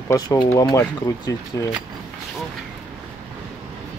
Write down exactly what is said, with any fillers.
Пошел ломать, крутить.